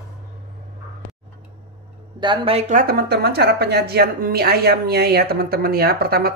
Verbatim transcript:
Dan baiklah teman-teman, cara penyajian mie ayamnya ya teman-teman ya. Pertama